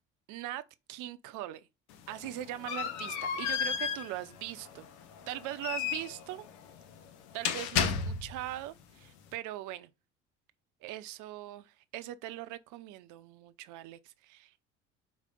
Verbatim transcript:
Nat King Cole. Así se llama el artista. Y yo creo que tú lo has visto. Tal vez lo has visto, tal vez lo has escuchado, pero bueno, eso, ese te lo recomiendo mucho, Alex.